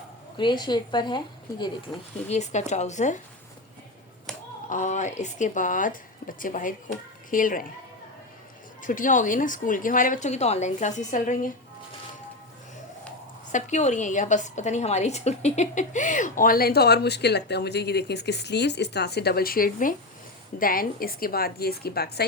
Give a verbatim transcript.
Grey shade पर है। ये देखिए, ये इसका ट्राउज़र, और इसके बाद बच्चे बाहर खूब खेल रहे हैं। छुट्टियां हो गई ना स्कूल की, हमारे बच्चों की तो ऑनलाइन क्लासेस चल रही हैं, सबकी हो रही हैं या बस पता नहीं हमारी चल रही है। ऑनलाइन तो और मुश्किल लगता है मुझे। ये देखिए, इसके स्लीव्स इस तरह से डबल शेड में, देन इसके बाद ये इसकी बैक साइड